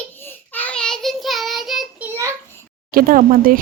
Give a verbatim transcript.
কিন্তু আমাদের